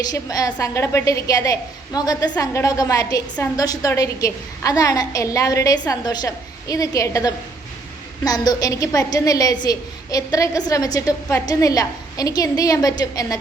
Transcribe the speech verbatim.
ദേഷ്യം സങ്കടപ്പെട്ടിരിക്കാതെ മുഖത്തെ സങ്കടമൊക്കെ മാറ്റി സന്തോഷത്തോടെ ഇരിക്കുക. അതാണ് എല്ലാവരുടെയും സന്തോഷം. ഇത് കേട്ടതും നന്ദു എനിക്ക് പറ്റുന്നില്ല ചേച്ചി, എത്രയൊക്കെ ശ്രമിച്ചിട്ടും പറ്റുന്നില്ല, എനിക്ക് എന്ത് ചെയ്യാൻ പറ്റും എന്നൊക്കെ